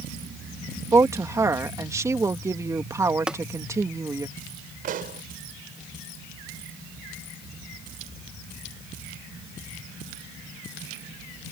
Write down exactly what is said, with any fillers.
Go to her, and she will give you power to continue your